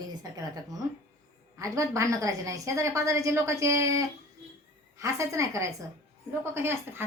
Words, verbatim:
सारखे राहतात म्हणून अजिबात भांडणं करायचे नाही. शेजारी पाजाराचे लोकांचे हसायचं नाही करायचं. लोक कसे असतात